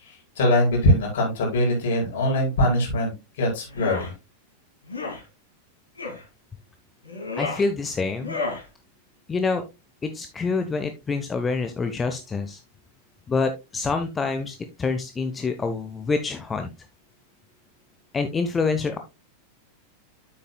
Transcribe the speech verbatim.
The line between accountability and online punishment gets blurry. I feel the same. You know, it's good when it brings awareness or justice, but sometimes it turns into a witch hunt. And influencer